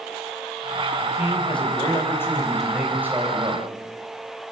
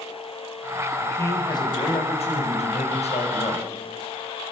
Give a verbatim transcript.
The team has a great opportunity to make itself known.